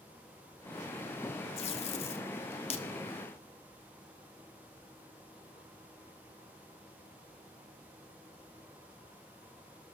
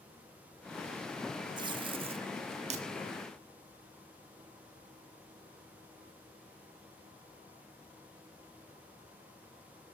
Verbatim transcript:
(no speech)